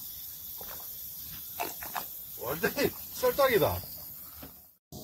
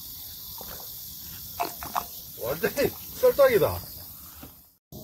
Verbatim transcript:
완전히 썰딱이다.